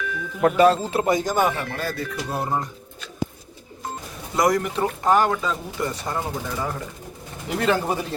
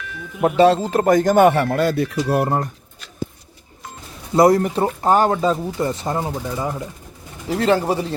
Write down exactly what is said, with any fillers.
ਵੱਡਾ ਕਬੂਤਰ ਭਾਈ ਕਹਿੰਦਾ ਆਹ ਹੈ ਮਾੜਾ ਜਿਹਾ ਦੇਖੋ ਗੌਰ ਨਾਲ। ਲਓ ਜੀ ਮਿੱਤਰੋ, ਆਹ ਵੱਡਾ ਕਬੂਤਰ ਹੈ ਸਾਰਿਆਂ ਨਾਲੋਂ ਵੱਡਾ ਜਿਹੜਾ ਖੜਾ। ਇਹ ਵੀ ਰੰਗ ਬਦਲੀ